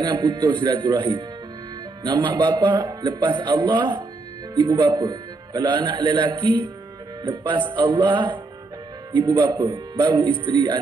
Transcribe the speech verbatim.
Jangan putus silaturahim. Dengan mak bapa, lepas Allah, ibu bapa. Kalau anak lelaki, lepas Allah, ibu bapa, baru isteri, anak.